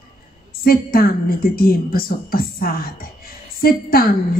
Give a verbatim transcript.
Sette anni di tempo sono passati, sette anni